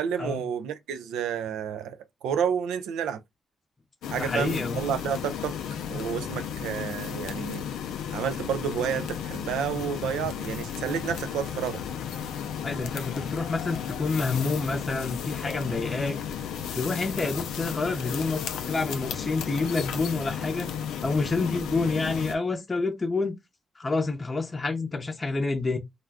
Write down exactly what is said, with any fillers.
نتكلم اه وبنحجز آه، كورة وننزل نلعب ده حاجة، فاهم؟ حقيقي اه تطلع فيها طاقتك واسمك، آه، يعني عملت برضو هواية انت بتحبها وضيعت، يعني سليت نفسك في وقت فراغك. عادي. انت كنت بتروح مثلا تكون مهموم مثلا في حاجه مضايقاك، تروح انت يا دوب كده تغير هدومك، تلعب الماتشين، تجيب لك جون ولا حاجه، او مش لازم تجيب جون يعني، او بس لو جبت جون خلاص انت خلصت الحجز، انت مش عايز حاجه تانيه من الدنيا.